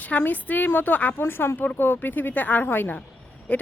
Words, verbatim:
স্বামী স্ত্রীর মতো আপন সম্পর্ক পৃথিবীতে আর হয় না।